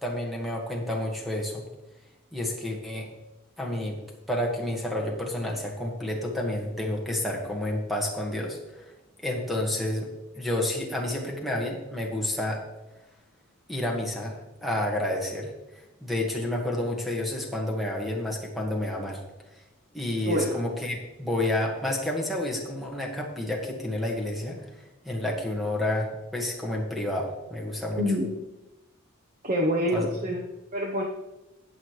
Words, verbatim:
también me he dado cuenta mucho de eso. Y es que eh, a mí, para que mi desarrollo personal sea completo, también tengo que estar como en paz con Dios. Entonces, yo sí, a mí siempre que me va bien, me gusta ir a misa a agradecer. De hecho, yo me acuerdo mucho de Dios es cuando me va bien más que cuando me va mal. Y es Uy, como que voy a, más que a misa, voy, es como una capilla que tiene la iglesia en la que uno ora, pues como en privado. Me gusta mucho. mm, qué bueno, As- súper bueno.